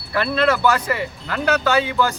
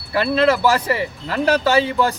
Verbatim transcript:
ಕನ್ನಡ ಭಾಷೆ ನನ್ನ ತಾಯಿ ಭಾಷೆ.